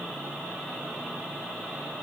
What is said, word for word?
(no speech)